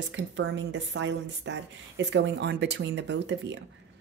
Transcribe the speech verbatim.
Just confirming the silence that is going on between the both of you.